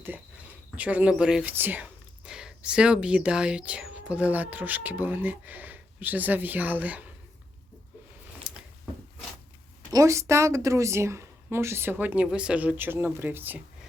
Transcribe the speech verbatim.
чорнобривці. Все об'їдають. Полила трошки, бо вони вже зав'яли. Ось так, друзі. Може, сьогодні висаджу чорнобривці.